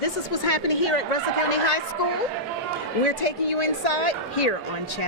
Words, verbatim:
This is what's happening here at Russell County High School. We're taking you inside here on Channel